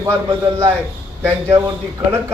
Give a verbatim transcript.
फार बदलला आहे, त्यांच्यावरती कडक